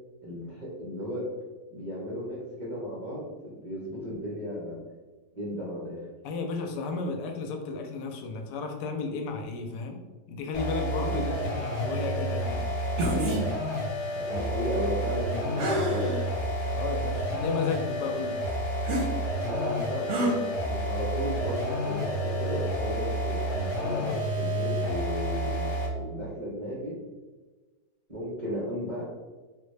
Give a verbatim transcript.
الح... اللي هو بيعملوا ميكس كده مع بعض، بيظبطوا الدنيا جدا على الآخر. ايوه يا باشا، اصل اهم من الاكل ظبط الاكل نفسه، انك تعرف تعمل ايه مع ايه، فاهم؟ انت خلي بالك برضو الاكل هو ياكل ال- أوي أوي فعلا يعني. اه يا باشا، انت ايه مزاجك بقى؟ قول لي. أنا مش على طول بطبخ لنفسي كده، بس أنا ببقى أنا في المود و- وداخلة دماغي، ممكن أقوم بقى